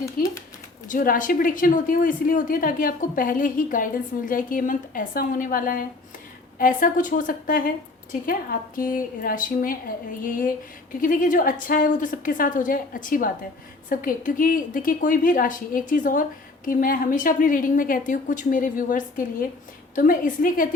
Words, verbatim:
क्योंकि जो राशि प्रेडिक्शन होती है वो इसलिए होती है ताकि आपको पहले ही गाइडेंस मिल जाए कि ये मंथ ऐसा होने वाला है, ऐसा कुछ हो सकता है, ठीक है, आपकी राशि में ये ये क्योंकि देखिए जो अच्छा है वो तो सबके साथ हो जाए, अच्छी बात है सबके, क्योंकि देखिए कोई भी राशि, एक चीज़ और कि मैं हमेशा अपनी रीडिंग में कहती हूँ कुछ मेरे व्यूवर्स के लिए, तो मैं इसलिए कहती